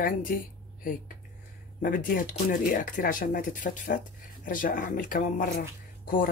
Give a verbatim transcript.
عندي هيك، ما بديها تكون رقيقة كتير عشان ما تتفتفت. ارجع اعمل كمان مرة كورة